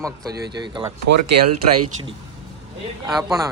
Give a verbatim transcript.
ચમકતો જોઈએ ચોવીસ કલાક ફોર કે અલ્ટ્રા એચડી આ પણ